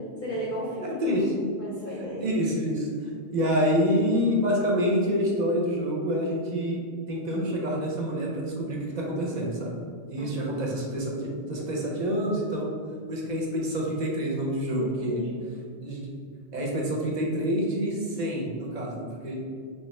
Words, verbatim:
Seria legal um É filme triste. com essa ideia. Isso, isso. E aí, basicamente, a história do jogo é a gente tentando chegar nessa mulher pra descobrir o que que tá acontecendo, sabe? E isso já acontece há sessenta e sete sessenta e sete anos, então, por isso que é a Expedição trinta e três, o nome do jogo, que é a Expedição trinta e três de cem no caso, né? Porque